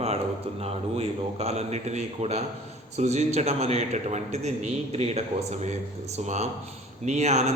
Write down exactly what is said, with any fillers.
వాడవుతున్నాడు. ఈ లోకాలన్నిటినీ కూడా సృజించడం అనేటటువంటిది నీ క్రీడ కోసమే సుమా. నీ ఆనంద